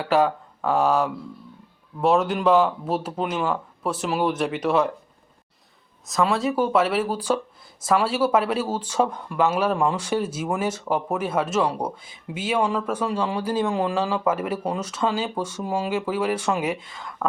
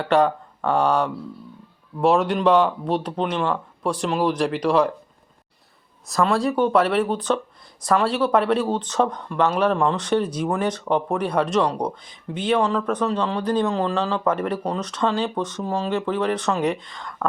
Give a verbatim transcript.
একটা বড়দিন বা বুদ্ধ পূর্ণিমা পশ্চিমবঙ্গে উদযাপিত হয়। সামাজিক ও পারিবারিক উৎসব। সামাজিক ও পারিবারিক উৎসব বাংলার মানুষের জীবনের অপরিহার্য অঙ্গ। বিয়ে, অন্নপ্রাশন, জন্মদিন এবং অন্যান্য পারিবারিক অনুষ্ঠানে পশ্চিমবঙ্গে পরিবারের সঙ্গে